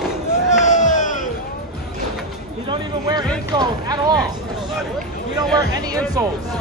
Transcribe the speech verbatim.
You don't even wear insoles at all. You don't wear any insoles.